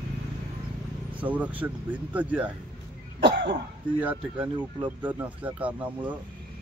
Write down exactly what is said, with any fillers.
संरक्षक भिंत जी आहे ती या ठिकाणी उपलब्ध नसल्या कारणामुळं